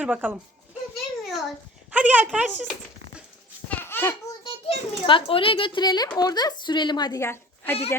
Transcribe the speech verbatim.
Dur bakalım. Demiyor. Hadi gel karşısı. Burada demiyor. Bak oraya götürelim. Orada sürelim, hadi gel. Hadi gel.